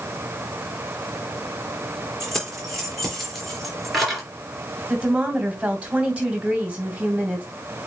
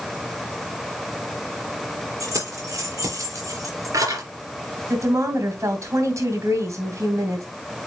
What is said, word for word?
The thermometer fell twenty-two degrees in a few minutes.